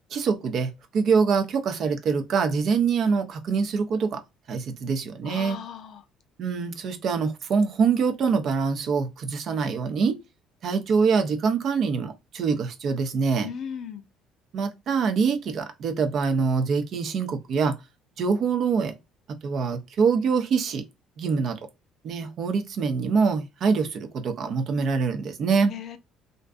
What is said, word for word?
規則で副業が許可されてるか、事前にあの確認することが大切ですよね。ああ、うん、そしてあの本本業とのバランスを崩さないように、体調や時間管理にも注意が必要ですうね。ん。また、利益が出た場合の税金申告や情報漏洩、あとは協業必至義務など、ね、法律面にも配慮することが求められるんですね。ええ。